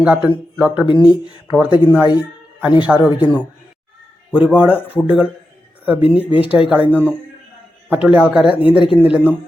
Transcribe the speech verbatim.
Captain doctor Binny പ്രവർത്തിക്കുന്നതായി Aneesh ആരോപിക്കുന്നു. ഒരുപാട് ഫുഡുകൾ ബിന്നി വേസ്റ്റായി കളയുന്നെന്നും മറ്റുള്ള ആൾക്കാരെ നിയന്ത്രിക്കുന്നില്ലെന്നും